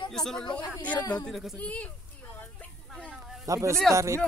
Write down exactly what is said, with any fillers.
Yo solo lo tira, no tira cosas. Tapos start